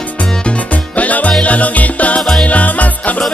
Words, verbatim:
Baila, baila, longuita, baila más, aprovecha.